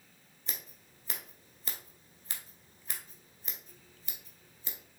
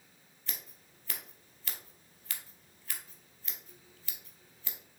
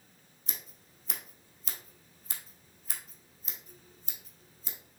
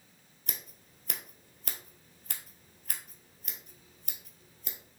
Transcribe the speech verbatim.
(no speech)